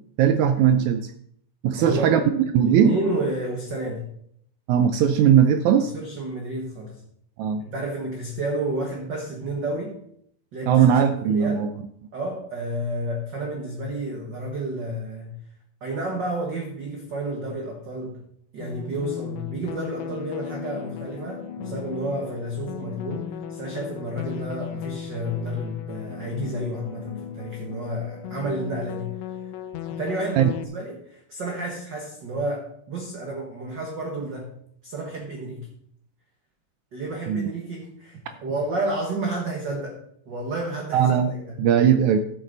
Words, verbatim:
تالي في واحد كمان تشيلسي. ما خسرش حاجه من مدريد. اتنين والسنه دي اه ما خسرش من مدريد ما خالص. خسرش من مدريد خالص. اه انت عارف ان كريستيانو واخد بس اتنين دوري، لعب اه ما انا تسع سنين عارف في ان الريال. هو اه آه، فانا بالنسبه لي ده راجل آه، اي نعم بقى، هو جه بيجي في فاينل دوري الابطال، يعني بيوصل بيجي في دوري الابطال بيعمل حاجه مختلفه بسبب ان هو فيلسوف ومجنون. بس انا شايف ان الراجل ده مفيش مدرب آه، هيجي زيه عامه في التاريخ، ان هو عمل النقله دي. تاني واحد ايوه. بالنسبه لي، بس انا حاسس حاسس ان هو، بص انا منحاز برضه لده، بس انا بحب انريكي. ليه بحب مم. انريكي؟ والله العظيم ما حد هيصدق، والله ما حد هيصدق انا ده. بعيد قوي.